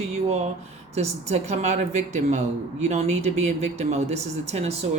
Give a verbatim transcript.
you all to, to come out of victim mode. You don't need to be in victim mode. This is the Ten of Swords.